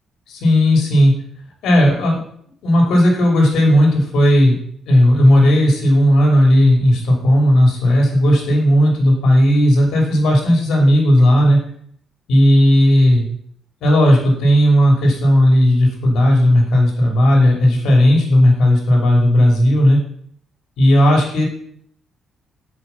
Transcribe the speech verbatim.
Sim, sim. É, a uma coisa que eu gostei muito foi, eh, eu morei esse um ano ali em Estocolmo, na Suécia, gostei muito do país, até fiz bastantes amigos lá, né, e é lógico, tem uma questão ali de dificuldade no mercado de trabalho, é diferente do mercado de trabalho do Brasil, né, e eu acho que